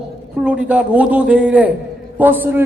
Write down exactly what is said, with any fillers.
플로리다 로도데일에 버스를